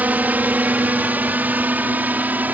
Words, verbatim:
(no speech)